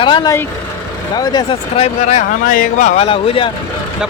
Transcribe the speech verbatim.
करा लाईक, जाऊ द्या सबस्क्राईब करा. हा ना एक भावाला होऊ द्या.